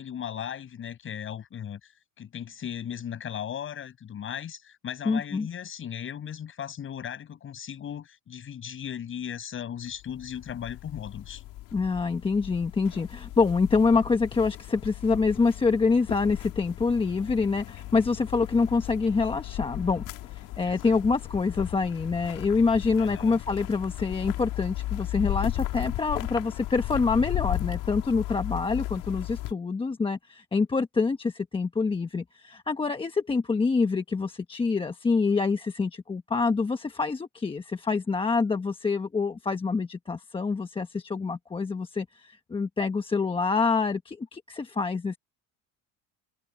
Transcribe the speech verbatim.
uma live, né, que é ao hã, que tem que ser mesmo naquela hora e tudo mais, mas a Uhum. maioria, assim, é eu mesmo que faço meu horário, que eu consigo dividir ali essa os estudos e o trabalho por módulos. Ah, entendi, entendi. Bom, então é uma coisa que eu acho que você precisa mesmo é se organizar nesse tempo livre, né, mas você falou que não consegue relaxar. Bom, eh, tem algumas coisas aí, né, eu imagino, né, como eu falei pra você, é importante que você relaxe até pra pra você performar melhor, né, tanto no trabalho quanto nos estudos, né, é importante esse tempo livre. Agora, esse tempo livre que você tira, assim, e aí se sente culpado, você faz o quê? Você faz nada, você ou faz uma meditação, você assiste alguma coisa, você, hum, pega o celular, o que o que que você faz nesse